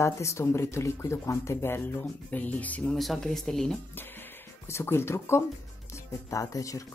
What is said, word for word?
Guardate sto ombretto liquido quanto è bello, bellissimo. Ho messo anche le stelline. Questo qui è il trucco. Aspettate, cerco